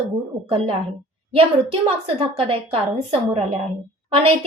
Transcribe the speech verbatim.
गुढ उकलला आहे. या मृत्यूमागचं धक्कादायक कारण समोर आले आहे. अनैतिक